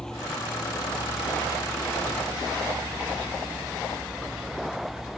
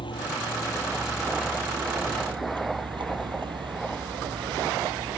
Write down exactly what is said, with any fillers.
(no speech)